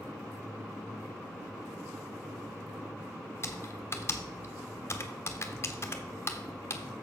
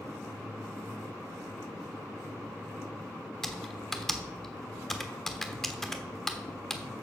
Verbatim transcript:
(no speech)